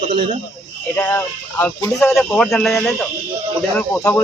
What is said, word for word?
এটা পুলিশের কাছে খবর জানা যায় তো, ওদের কথা